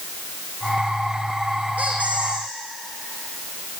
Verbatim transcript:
(no speech)